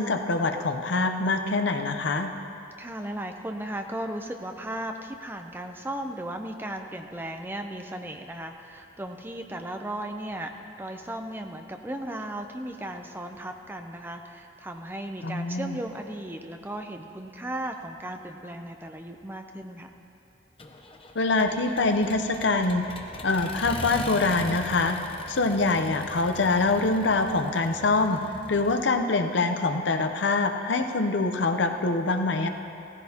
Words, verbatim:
กับประวัติของภาพมากแค่ไหนล่ะคะค่ะหลายๆคนนะคะก็รู้สึกว่าภาพที่ผ่านการซ่อมหรือว่ามีการเปลี่ยนแปลงเนี่ยมีเสน่ห์นะคะตรงที่แต่ละรอยเนี่ยรอยซ่อมเนี่ยเหมือนกับเรื่องราวที่มีการซ้อนทับกันนะคะทำให้มีอ๋อการเชื่อมโยงอดีตแล้วก็เห็นคุณค่าของการเปลี่ยนแปลงในแต่ละยุคมากขึ้นค่ะ เวลาที่ไปนิทรรศการเอ่อภาพวาดโบราณนะคะส่วนใหญ่อะเขาจะเล่าเรื่องราวของการซ่อมหรือว่าการเปลี่ยนแปลงของแต่ละภาพให้คนดูเขารับรู้บ้างไหมอะ